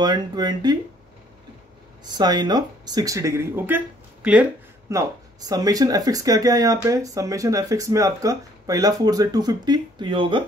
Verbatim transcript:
one twenty sign of sixty degree. Okay clear. Now summation F x क्या क्या है यहाँ पे, समेशन एफ एक्स में आपका पहला फोर्स है टू फिफ्टी, तो ये होगा